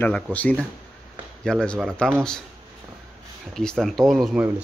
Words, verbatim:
A la cocina ya la desbaratamos. Aquí están todos los muebles.